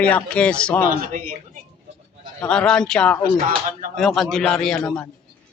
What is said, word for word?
Kuya Quezon. Naka-rancha, yung Candelaria naman.